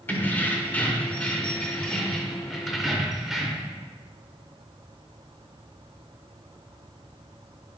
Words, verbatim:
(no speech)